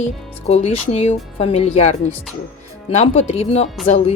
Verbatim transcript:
з колишньою фамільярністю. Нам потрібно залишити